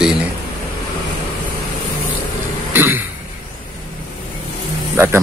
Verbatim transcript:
ini. Ada